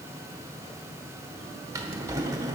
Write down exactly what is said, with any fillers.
(no speech)